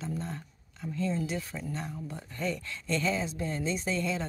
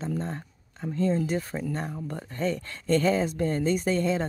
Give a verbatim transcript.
I'm not. I'm hearing different now, but hey, it has been. At least they had a